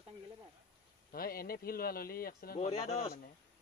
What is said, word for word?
হয় এনে ফিল হোৱা ললি এক্সেলেন্ট বঢ়িয়া দোস্ত